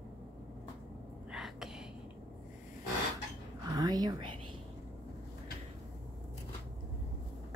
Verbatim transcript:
Okay. Are you ready?